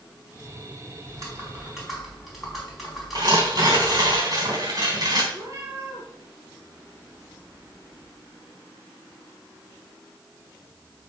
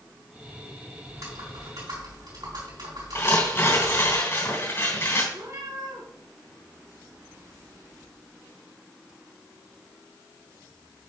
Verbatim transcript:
(no speech)